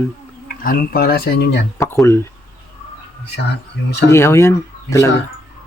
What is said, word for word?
Anong para sa inyo niyan? Pakul. Sa, yung sa... Lihaw yan. Talaga.